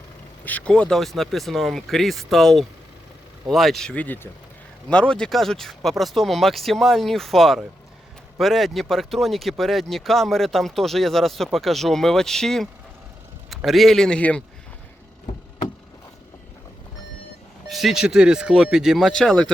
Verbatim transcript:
Шкода, ось написано вам Crystal Light, видите? В народі кажуть по-простому максимальні фари. Передні парктроніки, передні камери, там теж є, зараз все покажу, омивачі, рейлінги. Всі чотири склопідіймача,